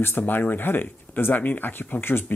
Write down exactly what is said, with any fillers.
reduce the migraine headache. Does that mean acupuncture is